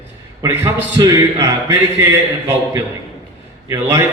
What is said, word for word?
When it comes to uh, Medicare and bulk billing, you know,